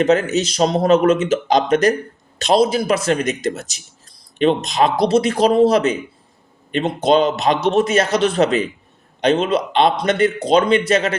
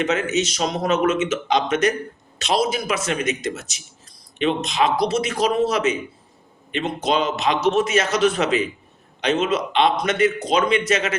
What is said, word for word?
পারেন এই সম্ভাবনাগুলো কিন্তু আপনাদের থাউজেন্ড পার্সেন্ট আমি দেখতে পাচ্ছি। এবং ভাগ্যবতী কর্মভাবে এবং ভাগ্যবতী একাদশভাবে আমি বলবো আপনাদের কর্মের জায়গাটা